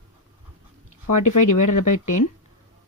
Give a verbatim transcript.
forty-five divided by ten.